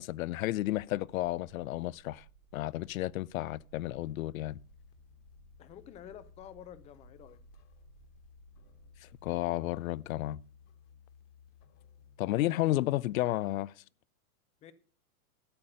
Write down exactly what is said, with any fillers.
لان حاجه زي دي محتاجه قاعه مثلا او مسرح، ما اعتقدش ان هي تنفع تتعمل اوت دور يعني. احنا ممكن نعملها في قاعة بره الجامعة، ايه رأيك؟ في قاعه بره الجامعه؟ طب ما تيجي نحاول نظبطها في الجامعه احسن.